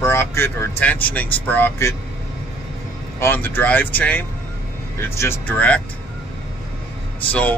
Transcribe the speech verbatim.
sprocket or tensioning sprocket on the drive chain. It's just direct. So